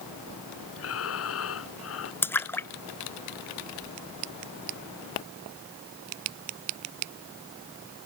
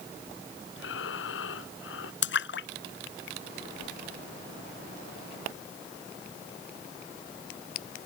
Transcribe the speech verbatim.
(no speech)